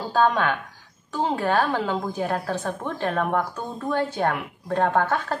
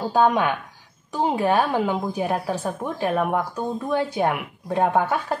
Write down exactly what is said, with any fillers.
utama. Tunggal menempuh jarak tersebut dalam waktu dua jam. Berapakah